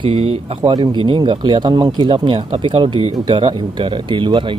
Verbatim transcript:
di akuarium gini nggak kelihatan mengkilapnya, tapi kalau di udara ya udara di luar